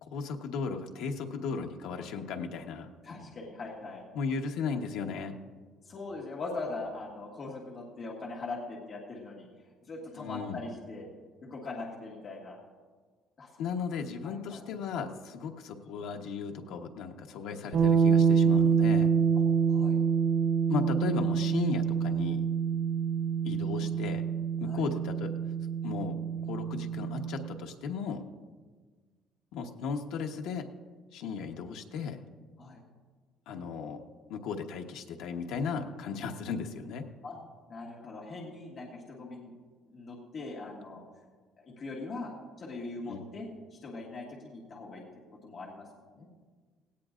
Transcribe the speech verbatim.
高速道路が低速道路に変わる瞬間みたいな。確かに、はいはい。もう許せないんですよね。そうですね、わざわざあの、高速乗ってお金払ってってやってるのに、ずっと止まったうん。りして、動かなくてみたいな。あ、そなので、自分としはいはい。ては、すごくそこが自由とかをなんか阻害されてる気がしてしまうので。あ、はい。ま、例えばもう深夜とかに移動して、向はい。こうでたともうごろくじかん会っちゃったとしてももうノンストレスで深夜移動してはい。あの、向こうで待機してたいみたいな感じはするんですよね。あ、なるほど。変になんか人混みに乗って、あの、行くよりは、ちょっと余裕持っうん。て、人がいない時に行った方がいいってこともありますもんね。